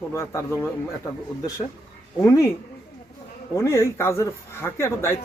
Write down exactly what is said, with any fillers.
তার জন্য একটা উদ্দেশ্যে উনি উনি এই কাজের ফাঁকে একটা দায়িত্ব